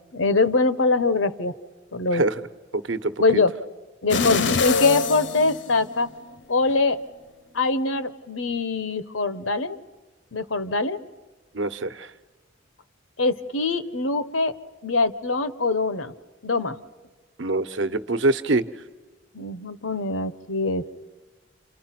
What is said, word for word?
Eres bueno para la geografía, por lo visto. Poquito, Pues yo, poquito. deporte. ¿En qué deporte destaca Ole Einar Bjorndalen? ¿Bjorndalen? No sé. Esquí, luge, biatlón o dona. Doma. No sé. Yo puse esquí. Vamos a poner aquí es.